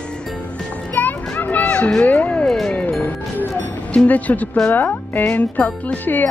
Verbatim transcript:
Ve şimdi çocuklara en tatlı şeyi